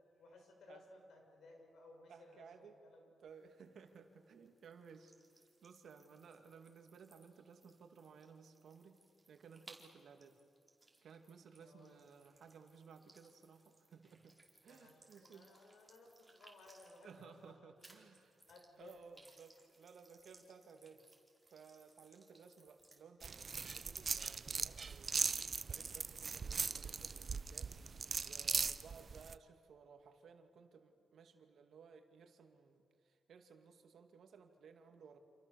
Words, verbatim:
وحصه الرسم بتاع ابتدائي بقى ومثل احكي عادي. طيب يا عم ماشي. بص يا عم، انا انا بالنسبه لي اتعلمت الرسم في فتره معينه بس في عمري، هي كانت فتره الاعدادي. كانت مثل رسم حاجه مفيش بعد كده الصراحه. اه لا لا ده كده بتاعت اعدادي. فتعلمت الرسم بقى. لو انت بقعد بقى اشوف وراه. حرفيا انا كنت ماشي اللي هو يرسم يرسم نص سنتي مثلا تلاقيني عامله وراه.